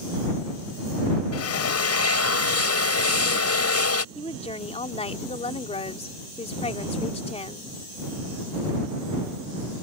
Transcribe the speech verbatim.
He would journey all night through the lemon groves, whose fragrance reached him.